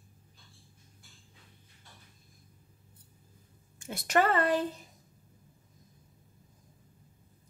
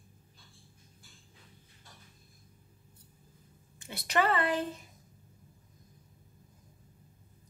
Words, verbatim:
Let's try.